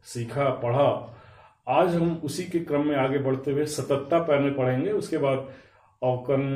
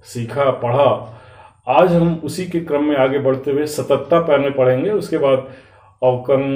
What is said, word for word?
सीखा, पढ़ा। आज हम उसी के क्रम में आगे बढ़ते हुए सततता पहले पढ़ेंगे, उसके बाद अवकरण